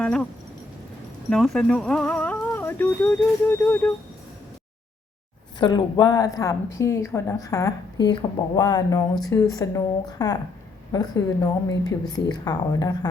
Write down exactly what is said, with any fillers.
มาแล้วน้องสนุกอ๋อดูดูดูดูดูดูสรุปว่าถามพี่เขานะคะพี่เขาบอกว่าน้องชื่อสโนว์ค่ะก็คือน้องมีผิวสีขาวนะคะ